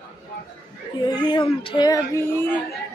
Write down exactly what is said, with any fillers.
यही हम थे अभी।